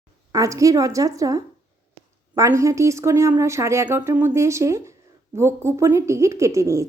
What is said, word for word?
আজকে রথযাত্রা পানিহাটি ইস্কনে আমরা সাড়ে এগারোটার মধ্যে এসে ভোগ কুপনের টিকিট কেটে নিয়েছি।